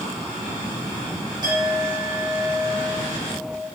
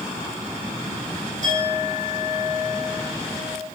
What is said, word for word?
(no speech)